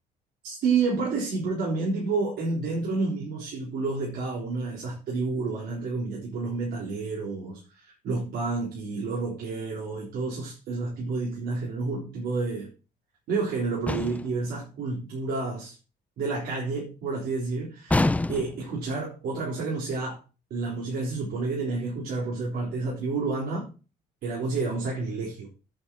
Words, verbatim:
Sí, en parte sí, pero también tipo en, dentro de los mismos círculos de cada una de esas tribus urbanas, entre comillas, tipo los metaleros, los punkies, los rockeros y todos esos, esos tipos de distintos géneros, ur- tipo de, no digo género, pero hay diversas culturas de la calle, por así decir, eh, escuchar otra cosa que no sea la música que se supone que tenías que escuchar por ser parte de esa tribu urbana era considerado un sacrilegio.